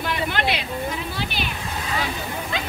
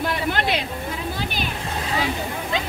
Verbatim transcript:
Model.